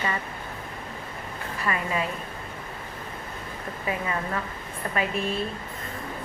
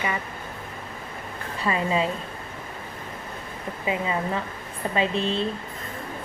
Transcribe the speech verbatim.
การ์ดภายในตกแต่งงานเนาะสบายดี